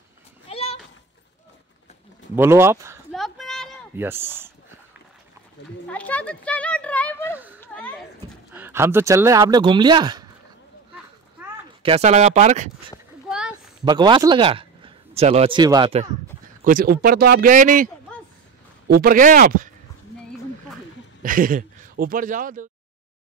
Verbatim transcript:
Hello बोलो आप vlog बना रहे हो? यस। अच्छा तो चलो ड्राइवर। हम तो चल रहे हैं, आपने घूम लिया? हाँ। कैसा लगा पार्क? बकवास। बकवास लगा? चलो अच्छी बात है। कुछ ऊपर तो आप गए नहीं? ऊपर गए आप? नहीं ऊपर जाओ।